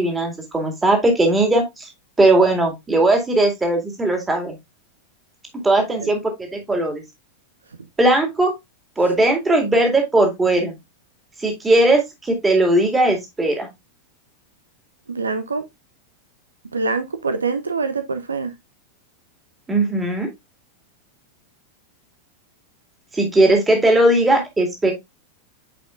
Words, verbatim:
adivinanzas, como estaba pequeñilla, pero bueno, le voy a decir este, a ver si se lo sabe. Toda atención porque es de colores. Blanco por dentro y verde por fuera. Si quieres que te lo diga, espera. Blanco, blanco por dentro, verde por fuera. Uh-huh. Si quieres que te lo diga, espera.